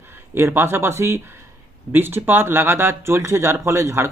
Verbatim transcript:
এর পাশাপাশি বৃষ্টিপাত লাগাতার চলছে, যার ফলে ঝাড়খণ্ড